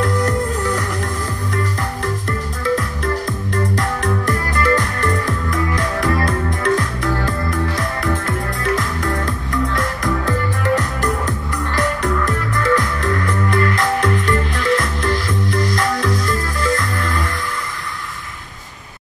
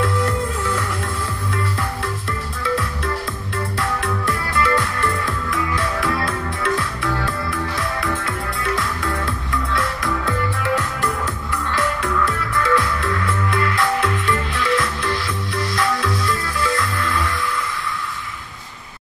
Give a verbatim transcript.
(no speech)